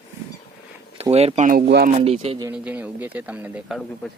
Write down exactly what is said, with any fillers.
તુવેર પણ ઉગવા માંડી છે, ઝીણી ઝીણી ઉગે છે, તમને દેખાડું છું પછી.